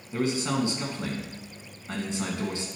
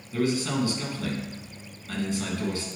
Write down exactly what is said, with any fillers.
There was a sound of scuffling, and inside Doris